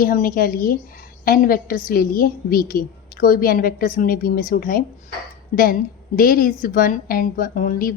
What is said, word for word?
हमने क्या लिए, एन वेक्टर्स ले लिए वी के, कोई भी एन वेक्टर्स हमने वी में से उठाए। Then there is one and only